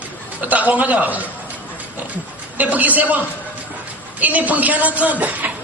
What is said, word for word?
Tak kurang ajar. Dia pergi sewa. Ini pengkhianatan.